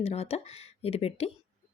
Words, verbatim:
తర్వాత ఇది పెట్టి